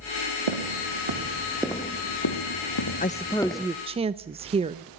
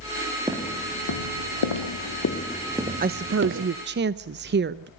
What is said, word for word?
I suppose you've chances here